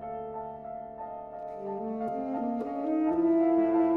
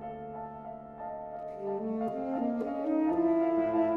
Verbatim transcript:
(no speech)